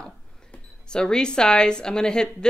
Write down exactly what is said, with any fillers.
So resize, I'm going to hit this